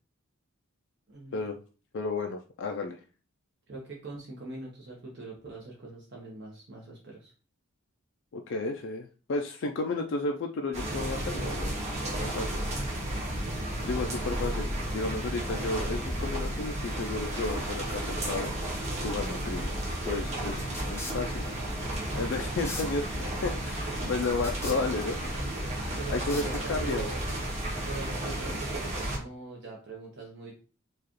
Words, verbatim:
Ujú. Pero, pero bueno, hágale. Creo que con cinco minutos al futuro puedo hacer cosas también más, más ásperas. Ok, sí. Pues cinco minutos del futuro yo puedo hacer cosas bastante. Digo, es súper fácil. Digamos, ahorita yo en cinco minutos estoy seguro que voy a estar acá sentado jugando trivia. Pues es fácil. En vez de cien años, pues lo más probable, ¿no? Pero Hay cosas que cambian. pero falta que sean como ya preguntas muy